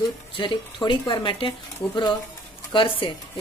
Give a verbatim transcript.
જરીક થોડીક વાર માટે ઉભરો કરશે